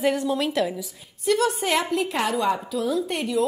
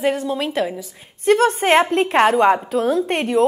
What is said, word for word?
prazeres momentâneos. Se você aplicar o hábito anterior